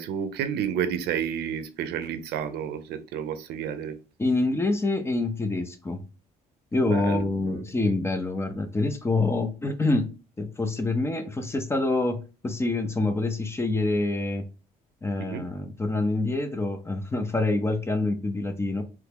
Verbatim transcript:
Su che lingue ti sei specializzato, se te lo posso chiedere? In inglese e in tedesco. Bello. Io, sì, bello, guarda, il tedesco, se fosse per me, fosse stato così, insomma, potessi scegliere, Mhm. eh, tornando indietro, farei qualche anno in più di latino.